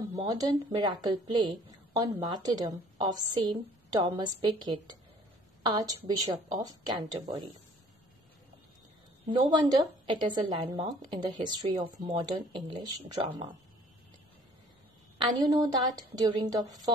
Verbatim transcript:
modern miracle play on martyrdom of Saint Thomas Becket, Archbishop of Canterbury. No wonder it is a landmark in the history of modern English drama. And you know that during the